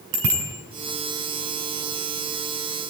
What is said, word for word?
(no speech)